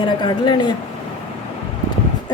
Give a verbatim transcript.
ਕੱਢ ਲੈਣੇ ਆ।